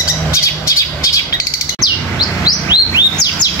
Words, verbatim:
(no speech)